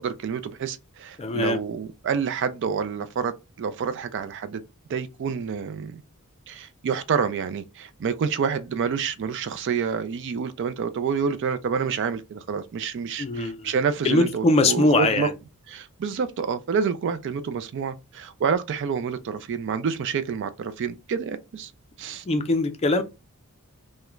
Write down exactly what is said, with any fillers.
قدر كلمته بحيث تمام. لو قال لحد والّا فرض لو فرض حاجة على حد ده يكون يُحترم يعني، ما يكونش واحد ما لوش ما لوش شخصية ييجي يقول طب أنت طب هو يقول له طب أنا مش عامل كده خلاص، مش مش مش إمم، هانفذ اللي كلمته أنت تكون قُلته مسموعة وهو في موق يعني. بالضبط آه، فلازم يكون واحد كلمته مسموعة وعلاقته حلوة ما بين الطرفين، ما عندوش مشاكل مع الطرفين، كده يعني بس. يمكن الكلام